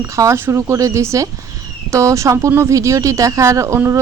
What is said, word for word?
খাওয়া শুরু করে দিছে। তো সম্পূর্ণ ভিডিওটি দেখার অনুরোধ